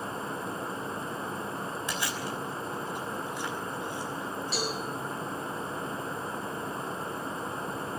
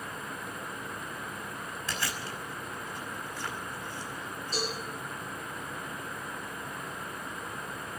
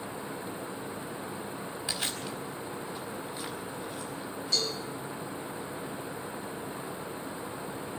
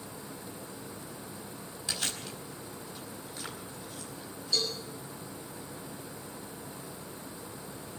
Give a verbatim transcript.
(no speech)